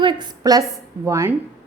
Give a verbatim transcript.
two x plus one